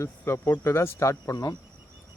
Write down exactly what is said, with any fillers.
போட்டு தான் ஸ்டார்ட் பண்ணோம்.